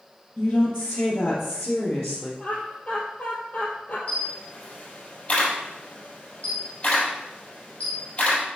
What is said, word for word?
You don't say that seriously.